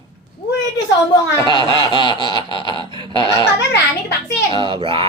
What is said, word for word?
Wih, dia sombong aja. Emang Babe berani divaksin? Uh, berani.